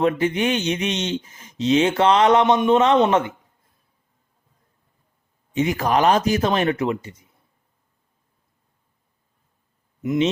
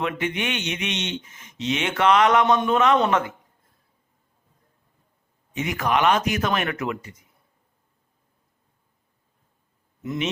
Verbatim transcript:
వంటిది ఇది ఏ కాలమందున ఉన్నది. ఇది కాలాతీతమైనటువంటిది. నీ